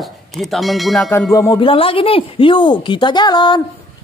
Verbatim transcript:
Kita menggunakan dua mobilan lagi nih. Yuk kita jalan.